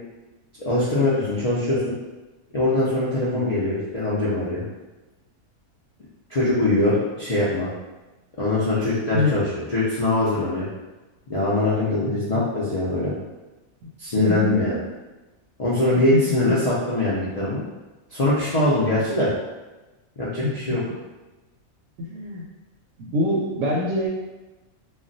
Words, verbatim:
İşte alıştırma yapıyorsun, çalışıyorsun. E oradan sonra telefon geliyor, işte amcam arıyor. Çocuk uyuyor, şey yapma. Ondan sonra çocuk ders çalışıyor, çocuk sınava hazırlanıyor. Ya aman akıllı, biz ne yapacağız ya böyle? Sinirlendim ya. Ondan sonra bir yedi sinirle sattım yani gitarımı. Sonra pişman oldum gerçi de. Yapacak bir şey yok. Bu bence